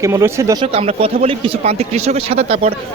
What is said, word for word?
কেমন রয়েছে দর্শক আমরা কথা বলি কিছু প্রান্তিক কৃষকের সাথে, তারপর